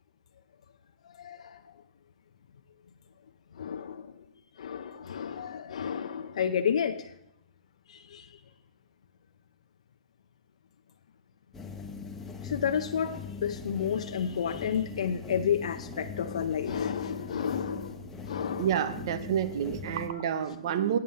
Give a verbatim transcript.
Are you getting it? So that is what is most important in every aspect of our life. Yeah, definitely. And uh, one more